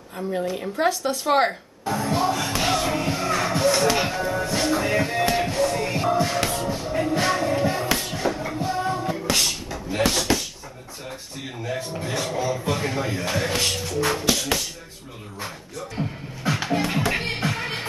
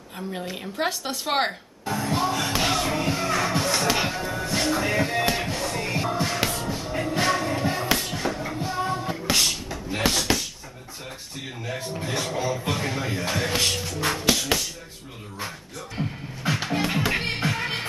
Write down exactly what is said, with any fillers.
I'm really impressed thus far. To your next bitch all fucking night, yeah.